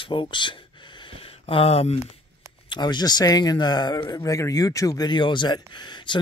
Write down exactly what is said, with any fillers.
folks. Um, I was just saying in the regular YouTube videos that it's